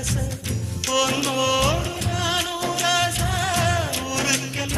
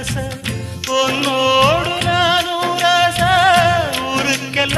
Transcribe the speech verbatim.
ஒன்னோடு நானும் ராசா ஊருக்கெல்லாம்